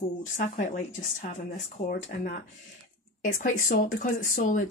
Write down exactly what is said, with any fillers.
folds. I quite like just having this cord, and that it's quite soft because it's solid.